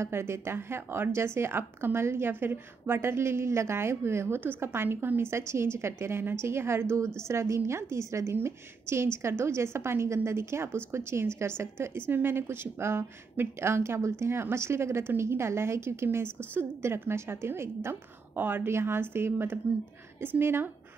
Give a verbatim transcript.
कर देता है। और जैसे आप कमल या फिर वाटर लिली लगाए हुए हो तो उसका पानी को हमेशा चेंज करते रहना चाहिए। हर दूसरा दिन या तीसरा दिन में चेंज कर दो। जैसा पानी गंदा दिखे आप उसको चेंज कर सकते हो। इसमें मैंने कुछ आ, मिट आ, क्या बोलते हैं मछली वगैरह तो नहीं डाला है, क्योंकि मैं इसको शुद्ध रखना चाहती हूँ एकदम। और यहाँ से मतलब इसमें ना